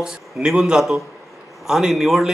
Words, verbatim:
निघून जातो आणि निवडले